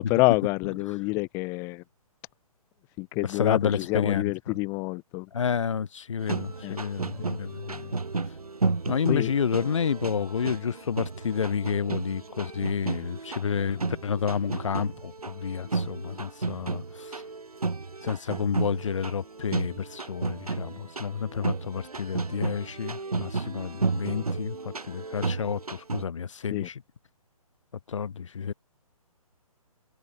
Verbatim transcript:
Però guarda, devo dire che finché è durato ci siamo divertiti molto. Eh, ci credo, ci credo, ci credo. No, invece io tornei poco, io giusto partite amichevoli, così ci pre- prenotavamo un campo, via, insomma, senza, senza coinvolgere troppe persone, diciamo. Abbiamo sempre fatto partite a dieci, massimo a venti, partite calcio a otto, scusami, a sedici, quattordici,